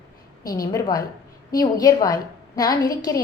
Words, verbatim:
நீ நிமிர்வாய், நீ உயர்வாய், நான் இருக்கிறேன்